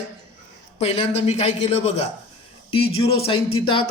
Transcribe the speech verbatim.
पहिल्यांदा मी काय केलं बघा, टी झिरो साईन थिटा